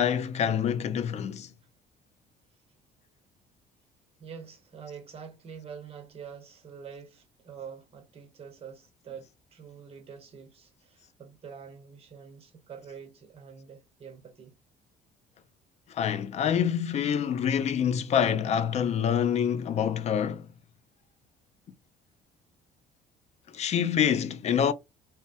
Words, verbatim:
life can make a difference. Yes, uh, exactly. Well, Nadia's life uh, uh, teaches us that true leaderships, uh, plan visions, courage, and empathy. Fine. I feel really inspired after learning about her. She faced, you know,